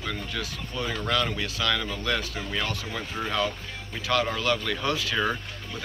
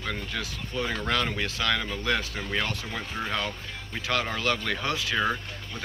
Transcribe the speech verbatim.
and just floating around, and we assigned them a list. And we also went through how we taught our lovely host here with